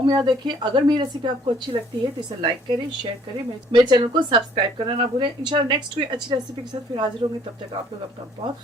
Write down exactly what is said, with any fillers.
मेरा देखिए, अगर मेरी रेसिपी आपको अच्छी लगती है तो इसे लाइक करें, शेयर करें, मेरे चैनल को सब्सक्राइब करना ना भूलें। इंशाल्लाह नेक्स्ट कोई अच्छी रेसिपी के साथ फिर हाजिर होंगे। तब तक आप लोग अपना बहुत